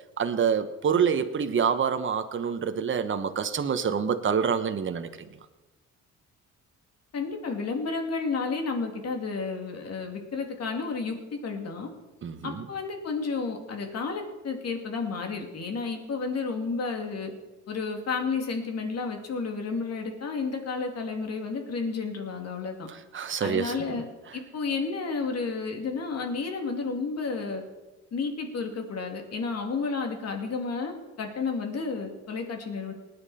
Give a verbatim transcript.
அந்த பொருள எப்படி வியாபாரமா ஆக்கணுன்றதுல நம்ம கஸ்டமர்ஸ ரொம்ப தள்றாங்கன்னு நீங்க நினைக்கிறீங்களா? கண்டிப்பா. விளம்பரங்கள்னாலே நம்மகிட்ட அது அ விக்கிறதுக்கான ஒரு யுக்திகள் தான். ம்ஹ்ம். அப்ப வந்து கொஞ்சம் அது காலத்துக்கு ஏற்ப தான் மாறியிருக்கு. ஏன்னா, இப்ப வந்து ரொம்ப அது ஒரு ஃபேமிலி சென்டிமென்ட்லாம் வச்சு ஒரு விளம்பரம் எடுத்தா, இந்த கால தலைமுறை வந்து கிரிஞ்சுன்றுவாங்க அவ்வளோதான். சரியா அதனால சொன்னீங்க. இப்போ என்ன ஒரு இதுன்னா, நேரம் வந்து ரொம்ப நீட்டிப்பு இருக்கக்கூடாது. ஏன்னா, அவங்களும் அதுக்கு அதிகமா கட்டணம் வந்து தொலைக்காட்சி நிறுவனம்